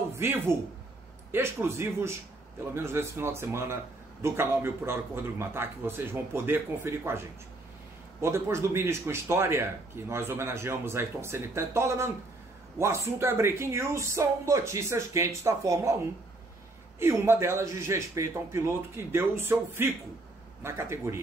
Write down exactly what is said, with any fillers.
ao vivo, exclusivos, pelo menos nesse final de semana, do canal Mil por Hora com o Rodrigo Matar, que vocês vão poder conferir com a gente. Bom, depois do Minis com História, que nós homenageamos a Ayrton Senna e Ted Toleman, o assunto é Breaking News, são notícias quentes da Fórmula um. E uma delas diz respeito a um piloto que deu o seu fico na categoria.